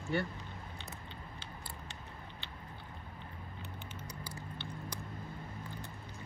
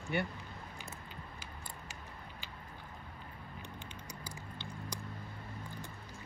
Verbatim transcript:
Yeah.